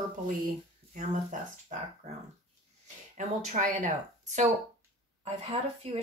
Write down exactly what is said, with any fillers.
purpley amethyst background. And we'll try it out. So I've had a few